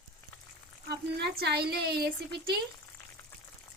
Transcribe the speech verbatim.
আপনারা চাইলে এই রেসিপিটি